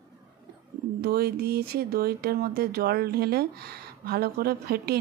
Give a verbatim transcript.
দই দিয়েছি, দইটার মধ্যে জল ঢেলে ভালো করে ফেটিয়ে